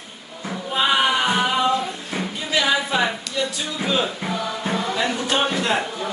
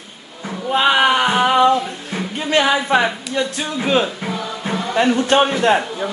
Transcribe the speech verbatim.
Wow! Give me a high five. You're too good. And who told you that? You're